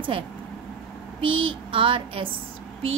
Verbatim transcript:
है P R S, P